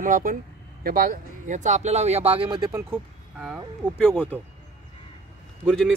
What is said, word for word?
त्यामुळे आपण या बाग याचा आपल्याला या बागेमध्ये पण खूप उपयोग होतो. गुरुजींनी